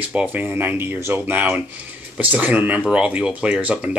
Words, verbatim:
baseball fan, ninety years old now, and but still can remember all the old players up and down.